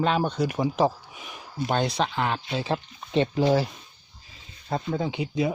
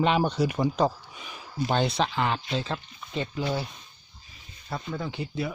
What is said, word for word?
ล่างเมื่อคืนฝนตกใบสะอาดเลยครับเก็บเลยครับไม่ต้องคิดเยอะ